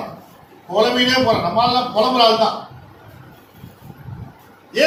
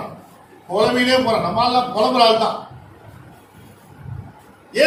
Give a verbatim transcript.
புலம்பினே போறேன். நம்மளால புலம்புறாள் தான்.